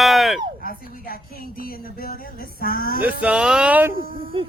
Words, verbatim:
I see we got King D in the building. Listen. Listen.